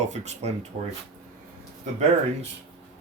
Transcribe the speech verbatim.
Self-explanatory. The bearings